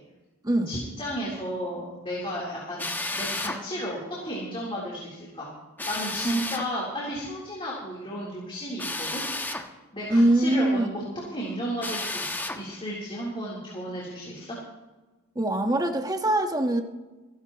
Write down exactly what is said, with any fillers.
음. 직장에서 내가 약간 '내 가치를 어떻게 인정받을 수 있을까?' 나는 진짜 빨리 승진하고 이런 욕심이 있거든. 내 가치를 어 음. 어떻게 인정받을 수 있 있을지 한번 조언해 줄 수 있어? 어 아무래도 회사에서는